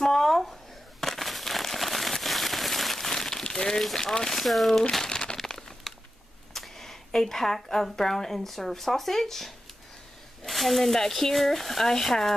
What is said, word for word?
small. There's also a pack of brown and serve sausage. And then back here I have